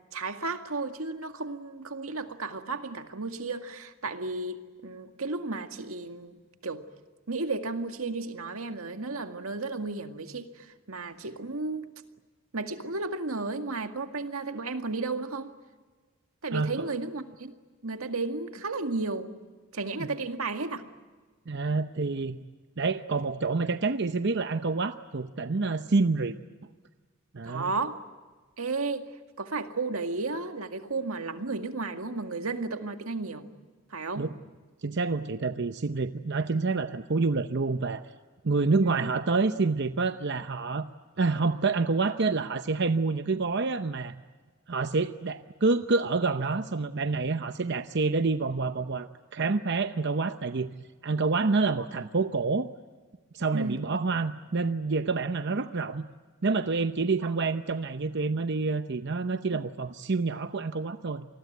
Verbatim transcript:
trái pháp thôi, chứ nó không không nghĩ là có cả hợp pháp bên cả Campuchia. Tại vì cái lúc mà chị kiểu nghĩ về Campuchia như chị nói với em rồi, nó là một nơi rất là nguy hiểm với chị, mà chị cũng mà chị cũng rất là bất ngờ ấy. Ngoài Phnom Penh ra thì bọn em còn đi đâu nữa không? Tại vì À, thấy người nước ngoài ấy, người ta đến khá là nhiều, chả nhẽ người ta đi đánh bài hết à? à, thì đấy, còn một chỗ mà chắc chắn chị sẽ biết là Angkor Wat thuộc tỉnh uh, Siem Reap. Đó. Có. Ê, có phải khu đấy á, là cái khu mà lắm người nước ngoài đúng không, mà người dân người ta cũng nói tiếng Anh nhiều, phải không? Đúng, chính xác luôn chị, tại vì Siem Reap đó chính xác là thành phố du lịch luôn, và người nước ngoài họ tới Siem Reap á, là họ à, không tới Angkor Wat chứ, là họ sẽ hay mua những cái gói á, mà họ sẽ đạp, cứ cứ ở gần đó, xong rồi ban ngày á, họ sẽ đạp xe để đi vòng vòng vòng vòng khám phá Angkor Wat. Tại vì Angkor Wat nó là một thành phố cổ sau này Ừ. bị bỏ hoang, nên về cơ bản là nó rất rộng. Nếu mà tụi em chỉ đi tham quan trong ngày như tụi em mới đi thì nó nó chỉ là một phần siêu nhỏ của Angkor Wat thôi.